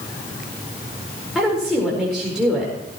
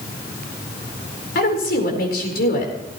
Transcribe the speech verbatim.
I don't see what makes you do it.